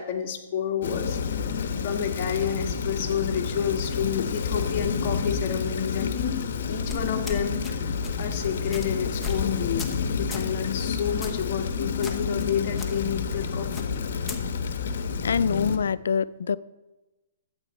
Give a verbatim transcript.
Japanese pour-overs, from Italian espressos rituals to Ethiopian coffee ceremonies. I think each one of them are sacred in its own way. You can learn so much about people through the way that they make their coffee. And no matter the